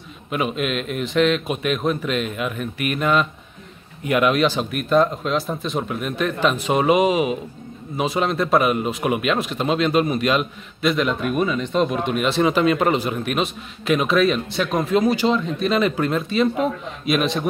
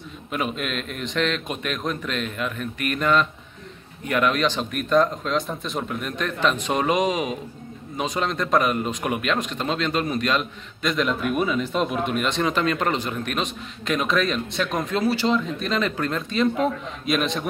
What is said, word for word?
Bueno, eh, ese cotejo entre Argentina y Arabia Saudita fue bastante sorprendente, tan solo, no solamente para los colombianos que estamos viendo el Mundial desde la tribuna en esta oportunidad, sino también para los argentinos que no creían. Se confió mucho Argentina en el primer tiempo y en el segundo